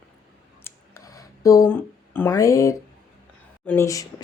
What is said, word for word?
তো মায়ের মানে